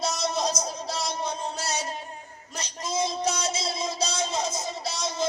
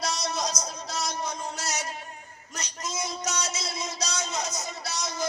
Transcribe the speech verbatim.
وأفسردان ونماد محكوم قاد المردان وأفسردان